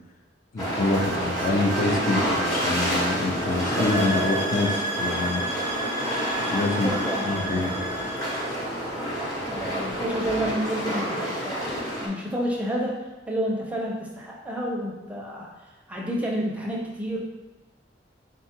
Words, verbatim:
itu paling tasty itu setengah workers sudah semua okay. الشيطان الشهاده اللي هو انت فعلا تستحقها وانت عديت يعني امتحانات كتير